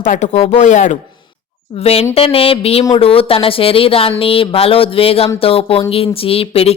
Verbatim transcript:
పట్టుకోబోయాడు. వెంటనే భీముడు తన శరీరాన్ని బలోద్వేగంతో పొంగించి పిడి